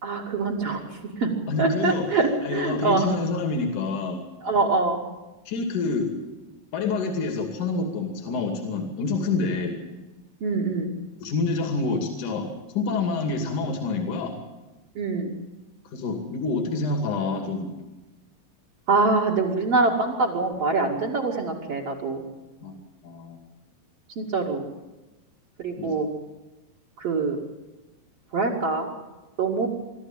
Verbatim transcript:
아, 그건 좀. 아, 진짜요? 아니, 워낙 케이크 어, 싫어하는 사람이니까 어, 어. 케이크 파리바게트에서 파는 것도 사만 오천 원 엄청 큰데 응, 응, 주문 제작한 거 진짜 손바닥만한 게 사만 오천 원인 거야. 응. 그래서 이거 어떻게 생각하나 좀. 아, 근데 우리나라 빵값 너무 말이 안 된다고 생각해, 나도. 아, 아, 진짜로. 그래서 그리고, 그, 뭐랄까. 너무